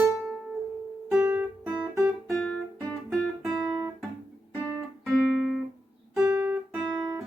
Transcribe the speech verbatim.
(no speech)